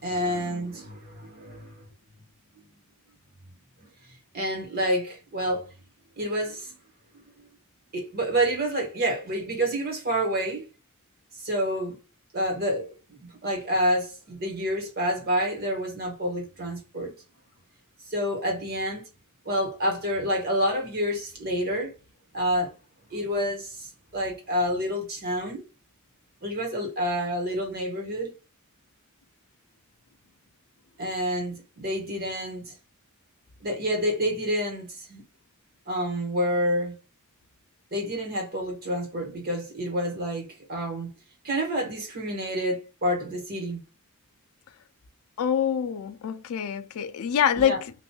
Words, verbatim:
and and like, well, it was it, but, but it was like, yeah, be- because it was far away. So uh, the like as the years passed by, there was no public transport. So at the end, well, after like a lot of years later, uh, it was like a little town. It was a, a little neighborhood, and they didn't that yeah, they, they didn't um were they didn't have public transport because it was like um kind of a discriminated part of the city. Oh, okay, okay. Yeah, Yeah. like